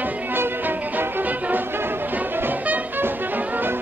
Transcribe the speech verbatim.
(no speech)